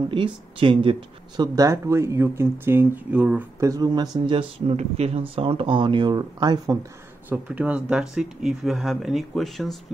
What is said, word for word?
is change it. So that way you can change your Facebook Messenger's notification sound on your iPhone. So pretty much that's it. If you have any questions,